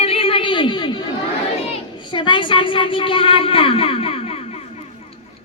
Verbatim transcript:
সবাই সামনের দিকে হাত দাও।